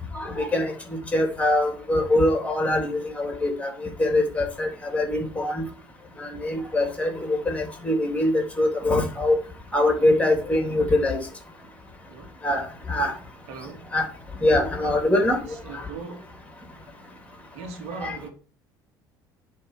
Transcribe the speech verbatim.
We can actually check how uh, who all are using our data. If there is website have I been found uh, named website, you can actually reveal the truth about how our data is being utilized. Uh, uh, Hello? uh, yeah, am I audible now? Yes, you are. Yes, you are audible.